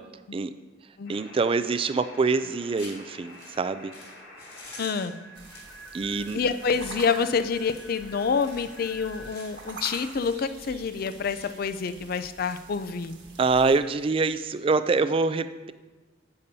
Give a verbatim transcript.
E então existe uma poesia aí no fim, sabe. Hã. E E a poesia você diria que tem nome, tem um um um título, o que que você diria pra essa poesia que vai estar por vir? Ah, eu diria isso, eu até eu vou repe